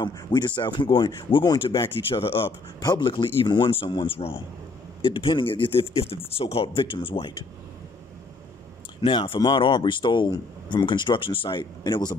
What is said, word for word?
we decide we're going we're going to back each other up publicly, even when someone's wrong. It depending if if, if the so-called victim is white. Now, if Ahmaud Arbery stole from a construction site and it was a